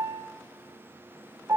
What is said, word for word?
(no speech)